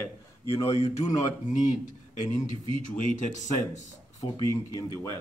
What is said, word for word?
You know, you do not need an individuated sense for being in the world.